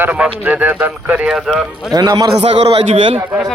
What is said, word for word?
মসজিদে দান করিয়া যান। এর নাম আমার সাগর ভাই জুবেল।